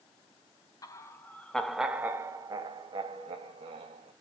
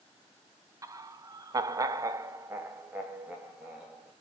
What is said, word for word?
(no speech)